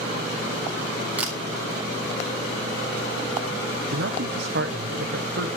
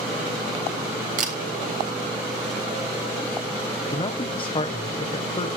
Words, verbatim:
Do not be disheartened if at first